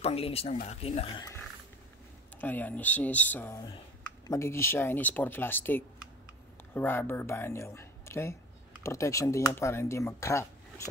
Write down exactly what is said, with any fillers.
panglinis ng makina. Ayan, this is uh, magiging shiny for plastic rubber vinyl. Okay, protection din yan para hindi mag-crack.